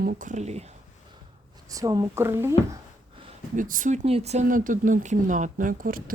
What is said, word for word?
В крилі. В цьому крилі відсутній, це над однокімнатною квартирою.